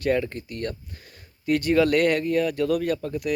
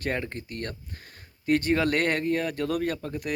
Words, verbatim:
Add ਕੀਤੀ ਆ। ਤੀਜੀ ਗੱਲ ਇਹ ਹੈਗੀ ਆ, ਜਦੋਂ ਵੀ ਆਪਾਂ ਕਿਤੇ